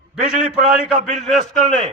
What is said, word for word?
बिजली प्रणाली का बिल निरस्त कर लें।